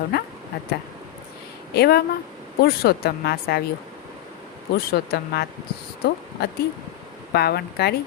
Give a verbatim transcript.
ભાવના હતા. એવામાં પુરુષોત્તમ માસ આવ્યો. પુરુષોત્તમ માસ તો અતિ પાવનકારી